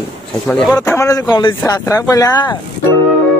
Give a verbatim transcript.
खाइस मलाई परथा माने कलेज शास्त्र पहिला